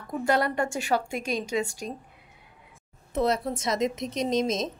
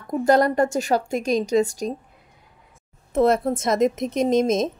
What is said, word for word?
ঠাকুর দালানটা হচ্ছে সব থেকে ইন্টারেস্টিং। তো এখন ছাদের থেকে নেমে